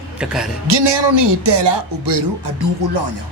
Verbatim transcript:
Kakare. Gineno ni tela ubero adugo lonyo.